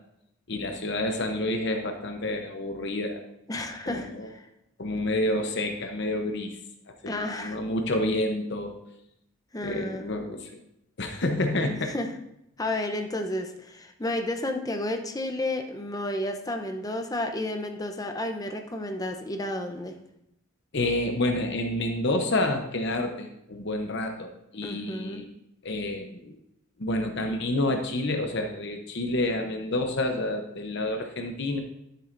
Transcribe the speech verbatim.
y la ciudad de San Luis es bastante aburrida, como medio seca, medio gris, así, Ah, no mucho viento, eh, ah. no, no sé. A ver, entonces, me voy de Santiago de Chile, me voy hasta Mendoza y de Mendoza, ay, ¿me recomendás ir a dónde? Eh, bueno, en Mendoza quedarte un buen rato Ujú. y eh, bueno, camino a Chile, o sea, de Chile a Mendoza, ya del lado argentino.